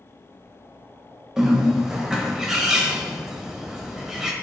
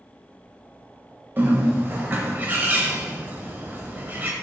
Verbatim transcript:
(no speech)